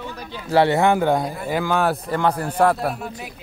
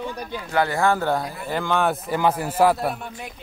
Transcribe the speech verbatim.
La Alejandra es más, es más sensata.